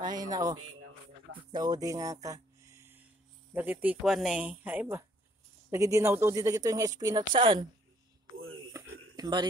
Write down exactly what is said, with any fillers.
Ay na oh. Naudi nga ka. Lagi tikwan eh. Ay ba? Lagi din naudi dito yung spinach saan? Bari